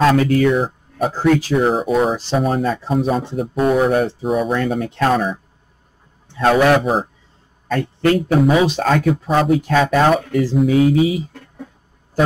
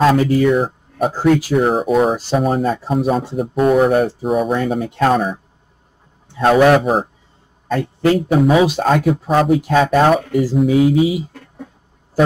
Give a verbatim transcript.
commandeer a creature or someone that comes onto the board as through a random encounter. However, I think the most I could probably cap out is maybe